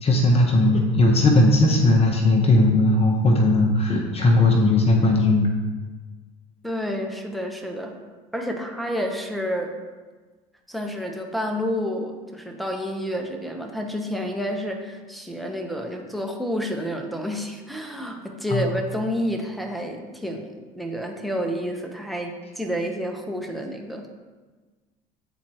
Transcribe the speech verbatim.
就是那种有资本支持的那些队伍，然后获得了全国总决赛冠军。对，是的，是的，而且他也是算是就半路就是到音乐这边吧。他之前应该是学那个就做护士的那种东西。我记得有个综艺，他还挺那个挺有意思，他还记得一些护士的那个。